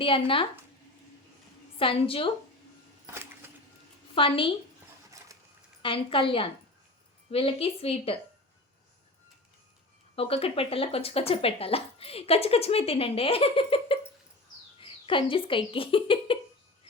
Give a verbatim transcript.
అన్న, Sanju, funny and Kalyan వీళ్ళకి sweet ఒక్కొక్కటి పెట్టాలా, కొంచెం కొంచెం పెట్టాలా, కొంచెం కొంచెమే తినండి కంజూస్ కైకి.